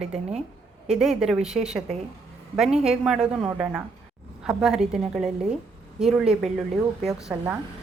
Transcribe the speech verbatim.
ಇದ್ದೇನೆ. ಇದೇ ಇದರ ವಿಶೇಷತೆ. ಬನ್ನಿ ಹೇಗೆ ಮಾಡೋದು ನೋಡೋಣ. ಹಬ್ಬ ಹರಿದಿನಗಳಲ್ಲಿ ಈರುಳ್ಳಿ ಬೆಳ್ಳುಳ್ಳಿ ಉಪಯೋಗಿಸಲ್ಲ.